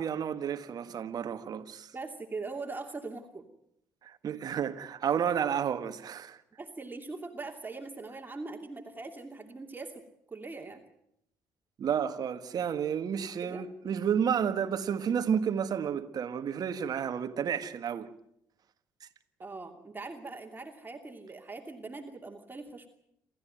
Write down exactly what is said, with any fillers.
يلا نقعد نلف مثلا بره وخلاص. بس كده هو ده اقصى طموحكم. او نقعد على القهوه مثلا. بس اللي يشوفك بقى في ايام الثانويه العامه اكيد ما تخيلش ان انت هتجيب امتياز في الكليه يعني. لا خالص، يعني مش ايه ده؟ مش بالمعنى ده، بس في ناس ممكن مثلا ما بت... ما بيفرقش معاها، ما بتتابعش الاول. اه انت عارف بقى، انت عارف حياه ال... حياه البنات بتبقى مختلفه